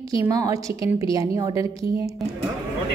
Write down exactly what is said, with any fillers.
कीमा और chicken biryani order की है।